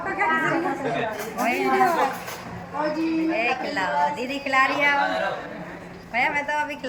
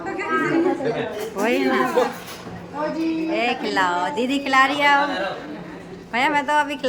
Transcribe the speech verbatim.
वही ना, ये खिलाओ, दीदी खिला रही है भैया, मैं तो अभी